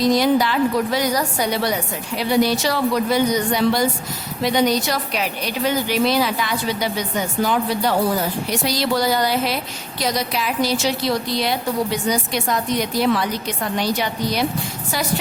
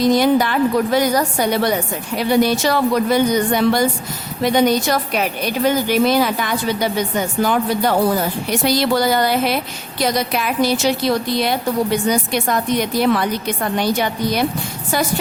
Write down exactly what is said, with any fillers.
opinion that goodwill is a sellable asset. If the nature of goodwill resembles with the nature of cat, it will remain attached with the business, not with the owner. इसमें ये बोला जा रहा है कि अगर cat nature की होती है तो वो बिजनेस के साथ ही रहती है, मालिक के साथ नहीं जाती है. Such